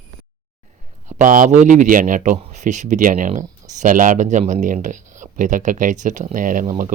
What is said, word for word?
അപ്പോൾ ആവോലി ബിരിയാണി കേട്ടോ, ഫിഷ് ബിരിയാണിയാണ്. സലാഡും ചമ്മന്തിയുണ്ട്. അപ്പോൾ ഇതൊക്കെ കഴിച്ചിട്ട് നേരെ നമുക്ക്